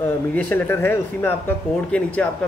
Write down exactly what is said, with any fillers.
mediation letter है, उसी में आपका कोड के नीचे आपका